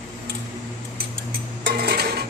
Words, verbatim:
(no speech)